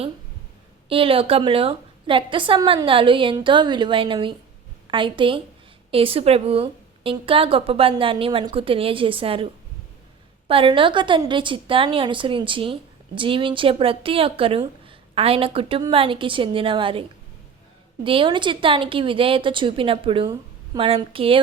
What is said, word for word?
ఈ లోకంలో రక్త సంబంధాలు ఎంతో విలువైనవి. అయితే యేసు ప్రభువు ఇంకా గొప్ప బంధాన్ని మనకు తెలియజేశారు. పరలోక తండ్రి చిత్తాన్ని అనుసరించి జీవించే ప్రతి ఒక్కరూ ఆయన కుటుంబానికి చెందినవారే. దేవుని చిత్తానికి విధేయత చూపినప్పుడు మనం కేవలం